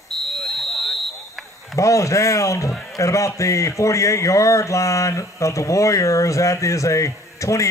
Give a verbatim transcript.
Ball is down at about the forty-eight yard line of the Warriors. That is a twenty